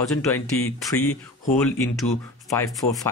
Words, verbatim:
twenty-three whole into five four five.